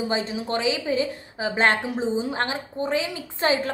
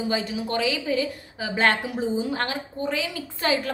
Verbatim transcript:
വൈറ്റും കുറേ പേര് ബ്ലാക്കും ബ്ലൂവും അങ്ങനെ കുറേ മിക്സ് ആയിട്ടുള്ള